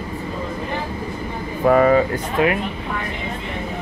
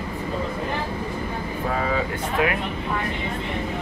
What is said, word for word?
Far Eastern?